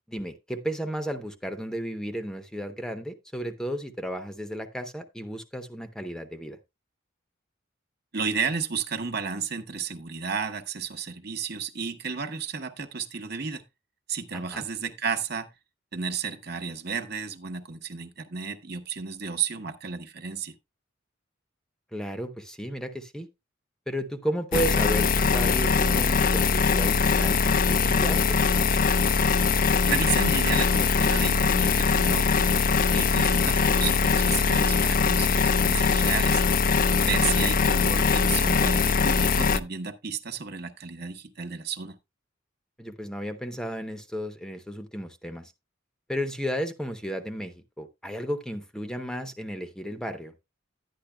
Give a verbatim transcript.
Dime, ¿qué pesa más al buscar dónde vivir en una ciudad grande, sobre todo si trabajas desde la casa y buscas una calidad de vida? Lo ideal es buscar un balance entre seguridad, acceso a servicios y que el barrio se adapte a tu estilo de vida. Si trabajas Ajá, desde casa, tener cerca áreas verdes, buena conexión a Internet y opciones de ocio marca la diferencia. claro, pues sí, mira que sí. Pero tú, ¿cómo puedes saber si un barrio tiene infraestructura digital fácil de guiarse? Revisa en línea la cobertura de Internet y consulta foros sobre necesidades reales y preferencias reales. Ver si hay control de revisión público también da pistas sobre la calidad digital de la zona. Oye, pues no había pensado en estos, en estos últimos temas. Pero en ciudades como Ciudad de México, ¿hay algo que influya más en elegir el barrio?